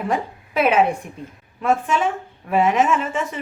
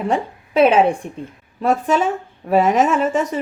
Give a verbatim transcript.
मग पेढा रेसिपी. मग चला वेळानं घालवता सुरू